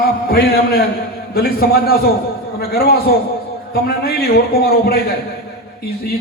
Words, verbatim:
આપ ભાઈ અમને દલિત સમાજના છો, તમે ગરવા છો, તમને નહીં લી ઓળખો મારો ઉભરાઈ જાય.